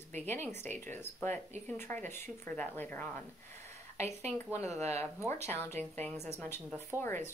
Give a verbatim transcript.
beginning stages, but you can try to shoot for that later on. I think one of the more challenging things, as mentioned before, is